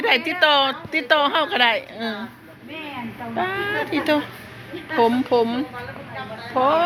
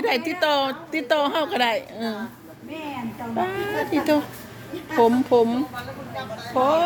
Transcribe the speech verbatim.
ได้ติโตติโตเฮาก็ได้เออป้าติโตผมผมผม